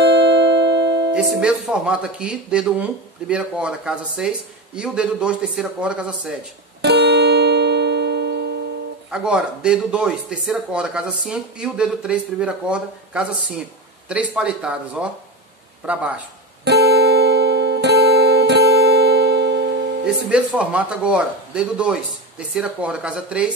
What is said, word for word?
Esse mesmo formato aqui, dedo um, primeira corda, casa seis, e o dedo dois, terceira corda, casa sete. Agora, dedo dois, terceira corda, casa cinco, e o dedo três, primeira corda, casa cinco. Três palhetadas, ó, para baixo. Esse mesmo formato agora, dedo dois, terceira corda, casa três,